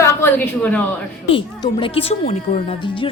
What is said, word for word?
পাগল কিছু মনে হয়। এই তোমরা কিছু মনে করো না, ভিডিও